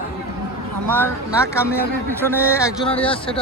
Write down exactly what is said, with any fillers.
আমার না কামিয়াবির পিছনে একজন আর সেটা